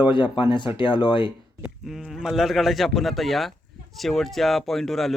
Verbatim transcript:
दरवाजा पाहण्यासाठी आलो आहे. मल्हारगडाच्या आपण आता या शेवटच्या पॉईंटवर आलो.